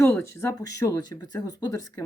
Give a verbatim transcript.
щолочі, запах щолочі, бо це господарське